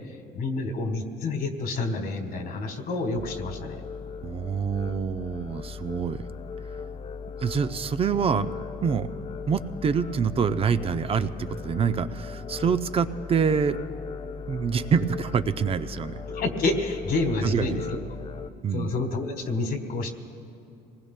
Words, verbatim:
みんなで「お、みっつめゲットしたんだね」みたいな話とかをよくしてましたね。おお、すごい。え、じゃあ、それはもう持ってるっていうのとライターであるっていうことで、何かそれを使って、ゲームとかはできないですよね。ゲゲームはさすがに。しないですよ。うそのそん。の友達と店っこをし